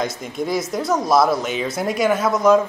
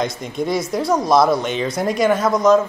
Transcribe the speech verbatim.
guys think it is. There's a lot of layers, and again, I have a lot of